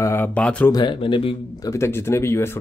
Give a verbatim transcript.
Bathrobe है। मैंने भी अभी तक जितने भी यूएस